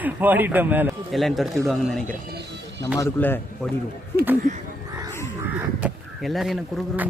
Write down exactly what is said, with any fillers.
ஓடிட்டோம் மேலே. எல்லாம் துரத்தி விடுவாங்கன்னு நினைக்கிறேன். நம்ம அதுக்குள்ளே ஓடிடுவோம். எல்லோரும் என்ன குறுகுறு